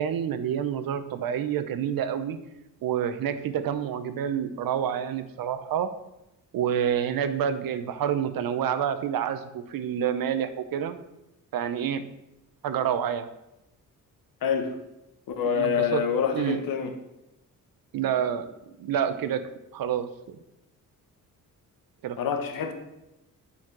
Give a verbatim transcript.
كان مليان مناظر طبيعية جميلة قوي، وهناك في تجمع جبال روعة يعني بصراحة. وهناك بقى الج- البحار المتنوعة بقى، في العذب وفي المالح وكده، فيعني ايه، حاجة روعة يعني. حلو. أنا و- اتبسطت. ورحت فين مم. تاني؟ لا لا، كده خلاص، كده ما رحتش خلاص. في حتة